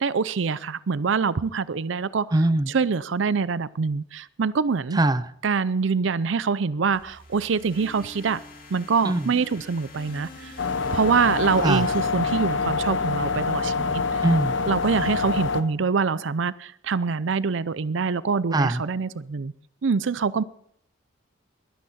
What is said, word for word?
ได้โอเคอะค่ะ เหมือนว่าเราพึ่งพาตัวเองได้ แล้วก็อืม ช่วยเหลือเขาได้ในระดับหนึ่ง มันก็เหมือนค่ะ การยืนยันให้เขาเห็นว่า โอเค สิ่งที่เขาคิดอะมันก็อืม ไม่ได้ถูกเสมอไปนะ เพราะว่าเราคเอ่งะ คือคนที่อยู่ในความชอบของเราไปตลอดชีวิต อืม เราก็อยากให้เขาเห็นตรงนี้ด้วยว่า เราสามารถทำงานได้ ดูแลตัวเองได้ แล้วก็ดูคแล่ะ เขาได้ในส่วนหนึ่ง อืม ซึ่งเขาก็